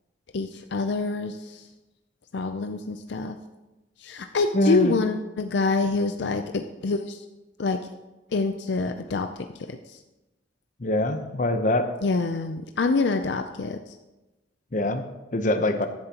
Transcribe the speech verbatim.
each other's problems and stuff. I do Mm. want a guy who's like a- who's like into adopting kids. Yeah, why is that? Yeah, I'm gonna adopt kids. Yeah, is that like